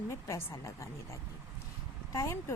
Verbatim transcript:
में पैसा लगाने लगी। टाइम